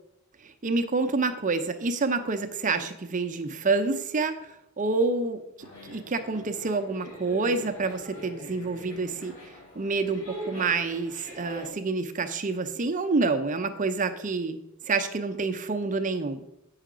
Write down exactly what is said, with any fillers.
E me conta uma coisa, isso é uma coisa que você acha que veio de infância ou que e que aconteceu alguma coisa para você ter desenvolvido esse medo um pouco mais, hã, significativo, assim, ou não? É uma coisa que você acha que não tem fundo nenhum?